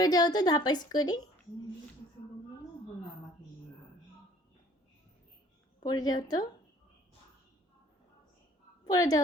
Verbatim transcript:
দাও তো ধাপাস করে পড়ে যাও তো পড়ে যাও